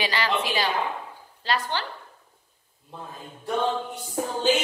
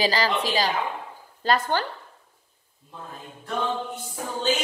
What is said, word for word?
An, sit down. Last one. My dog is a lady.